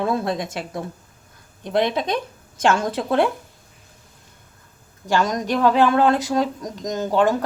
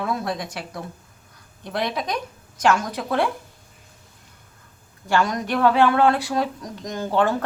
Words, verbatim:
নরম হয়ে গেছে একদম। এবার এটাকে চামচে করে, যেমন যেভাবে আমরা অনেক সময় গরম